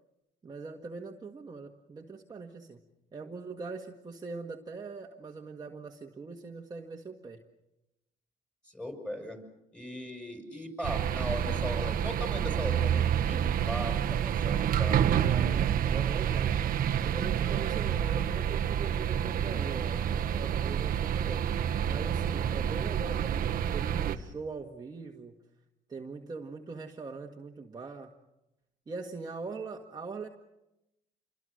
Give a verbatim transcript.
Mas ela também não é turva, não. Ela é bem transparente assim. Em alguns lugares, tipo, você anda até mais ou menos a água na cintura e você ainda consegue ver seu pé. Ou pega. E, e pá, na hora dessa hora, qual o tamanho dessa hora? Pá, show ao vivo, tem muita, muito restaurante, muito bar. E assim, a orla, a orla é